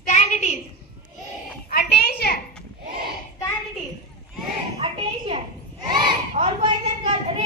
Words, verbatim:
Stand it is. Attention. Stand it is. Attention. All boys and girls.